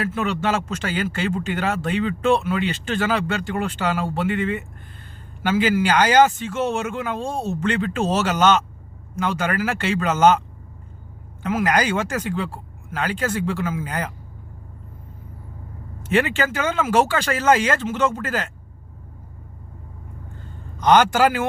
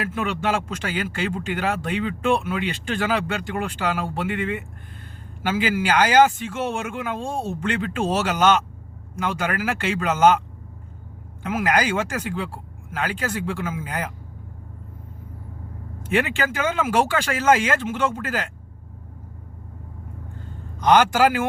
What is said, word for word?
ಎಂಟುನೂರ ಹದಿನಾಲ್ಕು ಪುಷ್ಟ ಏನು ಕೈ ಬಿಟ್ಟಿದ್ದೀರಾ ದಯವಿಟ್ಟು ನೋಡಿ. ಎಷ್ಟು ಜನ ಅಭ್ಯರ್ಥಿಗಳು ಸ್ಟಾ ನಾವು ಬಂದಿದ್ದೀವಿ. ನಮಗೆ ನ್ಯಾಯ ಸಿಗೋವರೆಗೂ ನಾವು ಹುಬ್ಳಿ ಬಿಟ್ಟು ಹೋಗಲ್ಲ, ನಾವು ಧರಣಿನ ಕೈ ಬಿಡಲ್ಲ. ನಮಗೆ ನ್ಯಾಯ ಇವತ್ತೇ ಸಿಗಬೇಕು, ನಾಳಿಕೆ ಸಿಗಬೇಕು ನಮ್ಗೆ ನ್ಯಾಯ. ಏನಕ್ಕೆ ಅಂತ ಹೇಳಿದ್ರೆ ನಮ್ಗೆ ಅವಕಾಶ ಇಲ್ಲ, ಏಜ್ ಮುಗಿದೋಗ್ಬಿಟ್ಟಿದೆ. ಆ ಥರ ನೀವು